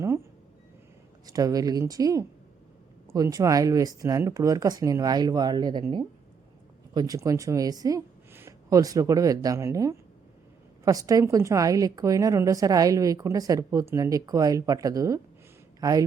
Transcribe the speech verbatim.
Stove వెలిగించి కొంచెం oil వేస్తున్నాను. ఇప్పుడు వరకు అసలు నేను ఆయిల్ వాడలేదండి. కొంచెం కొంచెం వేసి హోల్స్లో కూడా వేద్దామండి. ఫస్ట్ టైం కొంచెం ఆయిల్ ఎక్కువైనా రెండోసారి ఆయిల్ వేయకుండా సరిపోతుందండి, ఎక్కువ ఆయిల్ పట్టదు. ఆయిల్